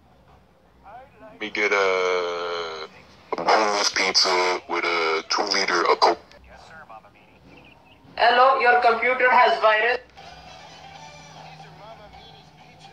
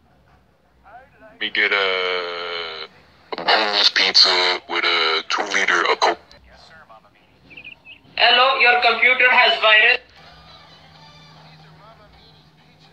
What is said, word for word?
Let me get a, a boneless pizza with a two liter of Coke. Yes, sir, Mama Meanie. Hello, your computer has virus.